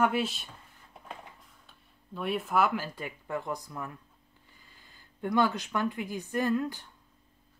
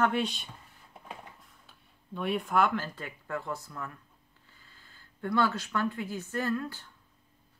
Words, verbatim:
Habe ich neue Farben entdeckt bei Rossmann. Bin mal gespannt, wie die sind.